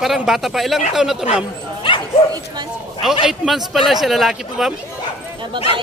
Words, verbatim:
Parang bata pa. Ilang taon na to, ma'am? eight months. Oh, eight months pala siya. Lalaki po, ma'am? Babae.